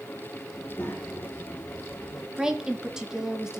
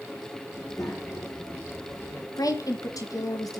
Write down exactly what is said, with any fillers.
Break in particular is